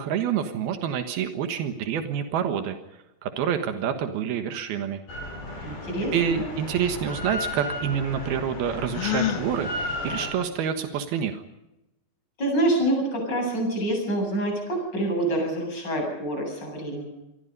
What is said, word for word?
районов можно найти очень древние породы, которые когда-то были вершинами. Тебе Интересно. интереснее узнать, как именно природа разрушает горы или что остается после них? Ты знаешь, мне вот как раз интересно узнать, как природа разрушает горы со временем.